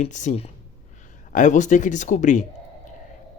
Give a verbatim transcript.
vinte e cinco. Aí eu vou ter que descobrir